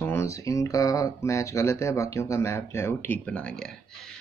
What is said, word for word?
सोन्स इनका मैच गलत है, बाकियों का मैप जो है वो ठीक बनाया गया है।